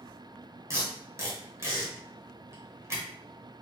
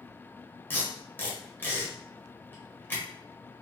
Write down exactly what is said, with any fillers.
(no speech)